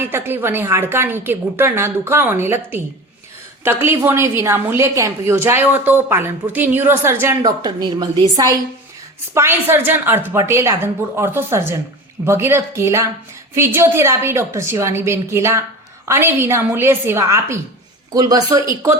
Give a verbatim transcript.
તકલીફ અને હાડકાની કે ઘૂંટણના દુખાવાને લગતી તકલીફોને વિનામૂલ્યે કેમ્પ યોજાયો હતો. પાલનપુરથી ન્યુરોસર્જન ડોક્ટર નિર્મલ દેસાઈ, સ્પાઇન સર્જન અર્થ પટેલ, રાધનપુર ઓર્થો સર્જન ભગીરથ કેલા, ફિઝિયોથેરાપી ડોક્ટર શિવાનીબેન કેલા અને વિનામૂલ્યે સેવા આપી કુલ બસો એકોતેર